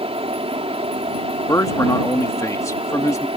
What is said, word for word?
Birds were not only fakes from his